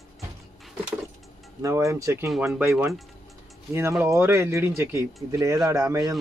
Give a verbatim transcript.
Now I am checking one by one. This is all L E D check. This is damage.